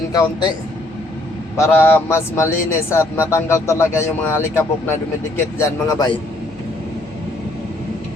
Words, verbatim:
kaunti para mas malinis at matanggal talaga yung mga alikabok na dumidikit dyan mga bay.